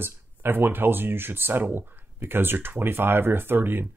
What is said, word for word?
everyone tells you you should settle because you're twenty-five or you're thirty and